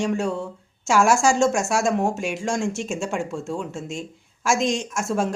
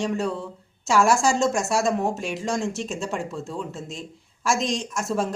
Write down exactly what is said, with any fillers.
సమయంలో చాలాసార్లు ప్రసాదము ప్లేట్లో నుంచి కింద పడిపోతూ ఉంటుంది. అది అశుభంగా